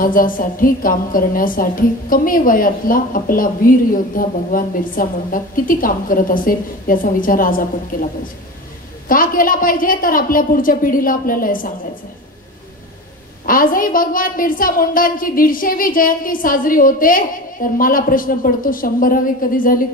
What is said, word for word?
समाजासाठी काम करण्यासाठी कमी वयातला आपला वीर योद्धा भगवान बिरसा मुंडा किती काम करत असेल याचा विचार आज आपण केला पाहिजे. का केला पाहिजे तर आपल्या पुढच्या पिढीला आपल्याला हे सांगायचं आहे. आजही भगवान बिरसा मुंडांची दीडशेवी जयंती साजरी होते तर मला प्रश्न पडतो शंभरावी कधी झाली.